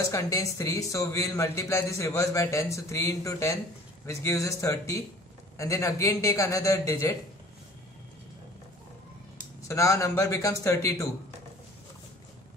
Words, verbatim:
contains three, so we will multiply this reverse by ten, so three into ten, which gives us thirty, and then again take another digit. So now our number becomes thirty-two.